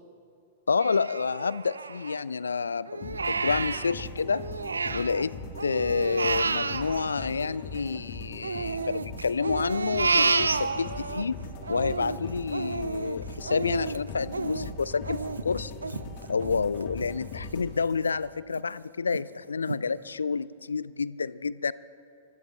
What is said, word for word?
آه، لأ هابدأ فيه يعني أنا ب كنت باعمل search كده ولقيت مجموعة يعني كانوا بيتكلموا عنه وسجلت فيه وهيبعتوا لي حسابي يعني عشان أدفع الdeposit وأسجل في الكورس. هو و لإن التحكيم الدولي ده على فكرة بعد كده هيفتح لنا مجالات شغل كتير جدًا، جدًا.